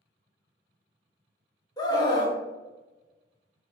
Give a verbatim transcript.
(no speech)